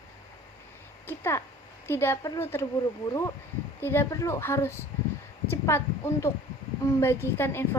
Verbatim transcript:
Kita tidak perlu terburu-buru, tidak perlu harus cepat untuk membagikan informasi